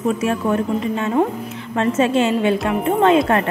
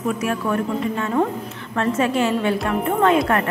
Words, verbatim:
పూర్తిగా కోరుకుంటున్నాను. Once again welcome to Mayuka.